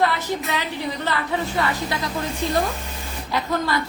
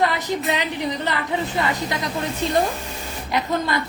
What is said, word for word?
আশি brand new, এগুলো আঠারোশো আশি টাকা করে ছিল, এখন মাত্র